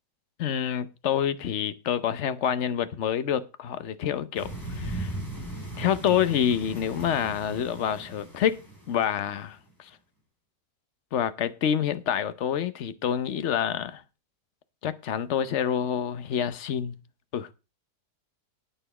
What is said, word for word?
Ừm, tôi thì tôi có xem qua nhân vật mới được họ giới thiệu, kiểu theo tôi thì nếu mà dựa vào sở thích và và cái team hiện tại của tôi ấy, thì tôi nghĩ là chắc chắn tôi sẽ roll Hyacinth. Ừ,